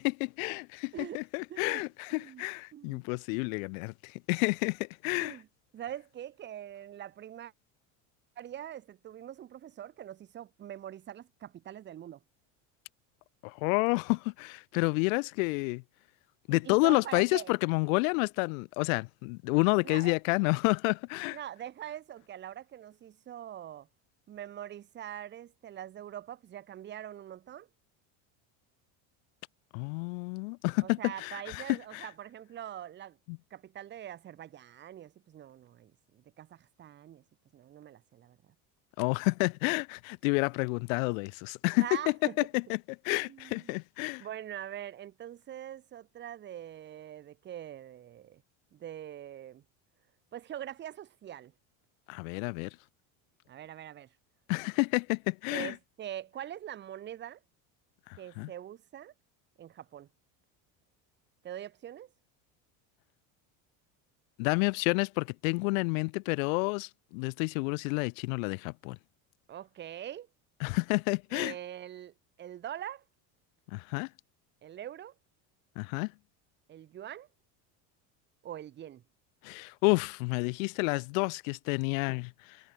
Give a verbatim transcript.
Imposible ganarte. ¿Sabes qué? Que en la primaria este, tuvimos un profesor que nos hizo memorizar las capitales del mundo. Oh, pero vieras que de Y todos todo los para países, que, porque Mongolia no es tan, o sea, uno de que es de no, acá, ¿no? no, deja eso, que a la hora que nos hizo memorizar este, las de Europa, pues ya cambiaron un montón. Oh, O sea, países, o sea, por ejemplo, la capital de Azerbaiyán y así, pues no, no, ahí sí, de Kazajstán y así, pues no, no me la sé, la verdad. oh, te hubiera preguntado de esos. Ah, bueno, a ver, entonces otra de, ¿de qué? De, de, pues geografía social. A ver, a ver. A ver, a ver, a ver. Este, ¿cuál es la moneda que Ajá. se usa en Japón? ¿Te doy opciones? Dame opciones porque tengo una en mente, pero s- no estoy seguro si es la de China o la de Japón. Ok. El, el dólar, Ajá, el euro, ajá. el yuan o el yen. Uf, me dijiste las dos que tenían.